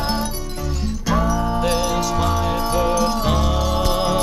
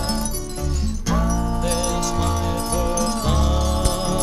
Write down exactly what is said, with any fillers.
(no speech)